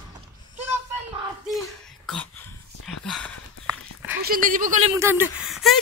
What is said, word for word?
Kenapa mati? Kok, raga. Mo siya hindi mo ko limang tanda.